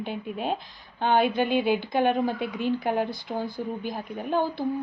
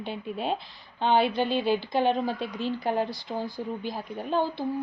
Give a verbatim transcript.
Content ಇದೆ. ಇದರಲ್ಲಿ red colour ಮತ್ತು ಗ್ರೀನ್ ಕಲರ್ ಸ್ಟೋನ್ಸ್ ರೂಬಿ ಹಾಕಿದಾರಲ್ಲ ಅವು ತುಂಬ